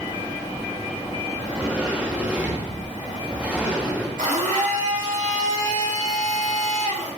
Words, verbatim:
(no speech)